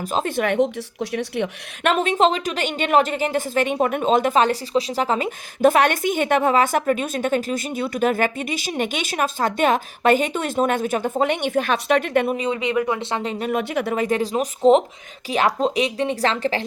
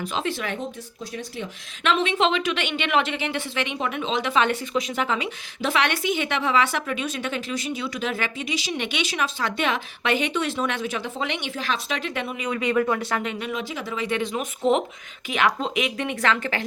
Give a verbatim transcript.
officer. I hope this question is clear. Now moving forward to the Indian logic, again this is very important. All the fallacies questions are coming. The fallacy hetabhavasa produced in the conclusion due to the repudiation negation of sadhya by hetu is known as which of the following? If you have studied, then only you will be able to understand the Indian logic. Otherwise there is no scope कि आपको एक दिन exam के पहले